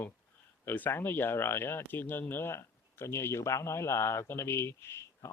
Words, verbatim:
từ sáng tới giờ rồi á, chưa ngưng nữa. Coi như dự báo nói là gonna be